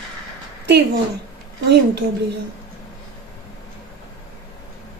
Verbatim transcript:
Ty vole, no im to oblížal.